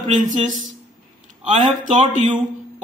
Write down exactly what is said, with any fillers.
princess, I have taught you